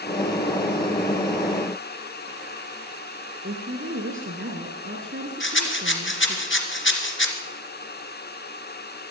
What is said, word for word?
If you really wish to have it, I'll try to secure it for you.